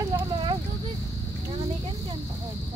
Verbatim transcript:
Jangan ikan kan.